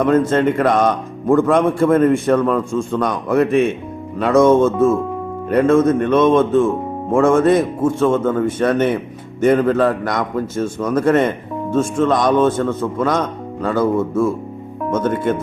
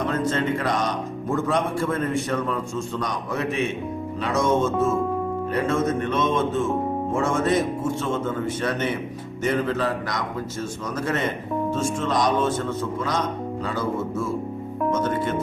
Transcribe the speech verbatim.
గమనించండి, ఇక్కడ మూడు ప్రాముఖ్యమైన విషయాలు మనం చూస్తున్నాం. ఒకటి నడవవద్దు, రెండవది నిలవవద్దు, మూడవది కూర్చోవద్దు అన్న విషయాన్ని దేవుని బిడ్డ జ్ఞాపకం చేస్తున్నాం. అందుకనే దుష్టుల ఆలోచన చొప్పున నడవవద్దు. మొదటి